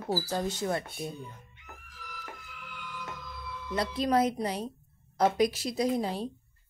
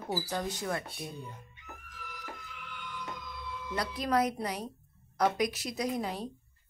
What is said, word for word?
पोचावीशी वाटते. नक्की माहीत नाही, अपेक्षितही नाही,